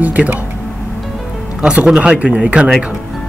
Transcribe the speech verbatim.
いいけど、あそこの廃墟には行かないから。